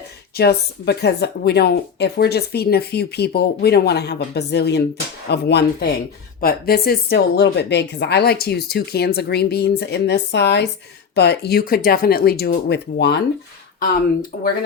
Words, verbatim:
just because we don't, if we're just feeding a few people, we don't want to have a bazillion of one thing. But this is still a little bit big because I like to use two cans of green beans in this size, but you could definitely do it with one. Um, we're going to